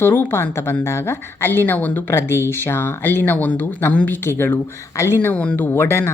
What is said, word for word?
ಸ್ವರೂಪ ಅಂತ ಬಂದಾಗ ಅಲ್ಲಿನ ಒಂದು ಪ್ರದೇಶ, ಅಲ್ಲಿನ ಒಂದು ನಂಬಿಕೆಗಳು, ಅಲ್ಲಿನ ಒಂದು ಒಡನಾಟ